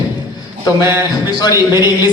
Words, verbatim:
तो मैं सॉरी मेरी इंग्लिश